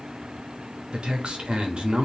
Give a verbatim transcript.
The text and number